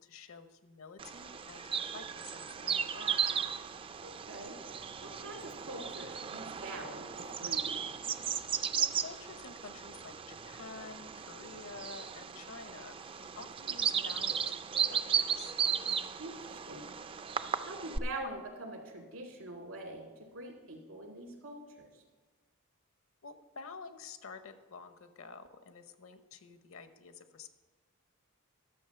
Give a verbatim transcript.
to show humility and likeness in the Father. What kinds of cultures use nouns through Well, cultures in countries like Japan, Korea, and China often use vowels for characters. Interesting. How did bowing become a traditional way to greet people in these cultures? Well, bowing started long ago and is linked to the ideas of